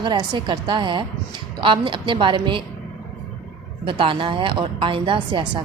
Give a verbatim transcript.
अगर ऐसे करता है तो आपने अपने बारे में बताना है और आइंदा से ऐसा